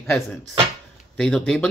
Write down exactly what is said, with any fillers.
peasants. They don't. They